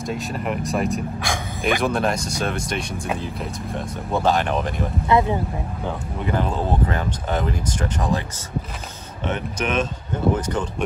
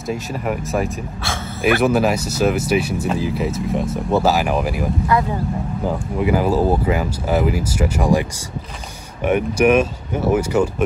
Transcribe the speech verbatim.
Station, how exciting. It is one of the nicest service stations in the U K, to be fair, so, well, that I know of anyway. I've never been. No, we're going to have a little walk around. Uh, we need to stretch our legs. And, uh, yeah, oh, it's cold.